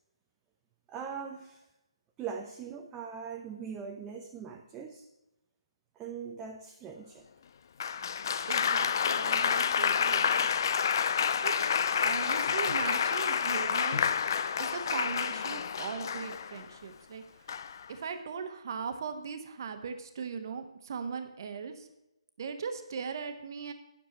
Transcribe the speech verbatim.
Um, Plus, you know, our weirdness matches, and that's friendship. Exactly, and I totally agree. Like, honestly, natural weirdness is the foundation of all great friendships. Like, if I told half of these habits to, you know, someone else, they'll just stare at me